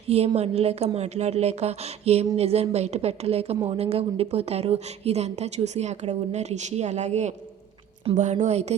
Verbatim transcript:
ఏం అనలేక మాట్లాడలేక ఏం నిజం బయట పెట్టలేక మౌనంగా ఉండిపోతారు. ఇదంతా చూసి అక్కడ ఉన్న రిషి అలాగే భాను అయితే